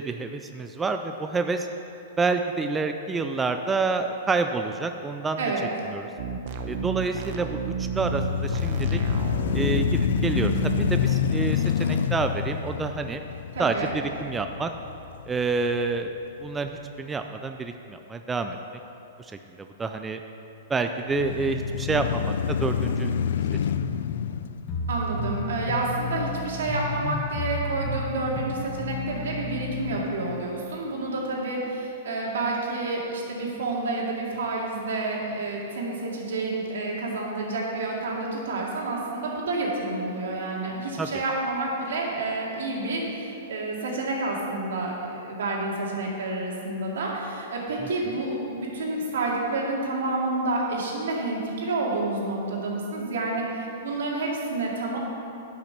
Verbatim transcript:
bir hevesimiz var ve bu heves belki de ileriki yıllarda kaybolacak. Ondan da Evet. çekiniyoruz. Eee, dolayısıyla bu üçlü arasında şimdilik, eee, gidip geliyoruz. Ha, bir de bir s eee, seçenek daha vereyim. O da, hani, sadece Tabii. birikim yapmak. Eee, bunların hiçbirini yapmadan birikim yapmaya devam etmek. Bu şekilde. Bu da, hani, belki de, eee, hiçbir şey yapmamak da dördüncü seçenek. Anladım. Eee, ya, aslında hiçbir şey yapmamak diye koyduğun dördüncü seçenekte bile bir birikim yapıyor oluyorsun. Bunu da tabii, eee, belki, işte, bir fonda ya da bir faizde, eee, senin seçeceğin, eee, kazandıracak bir yöntemde tutarsan aslında bu da yatırım oluyor yani. Hiçbir şey Tabii. yapmamak bile, eee, iyi bir, eee, seçenek aslında, eee, verdiğin seçenekler arasında da. Eee, Hı peki hı. bu bütün saydıklarının tamamında eşinle hemfikir olduğunuz noktada mısınız? Yani bunların hepsine tamam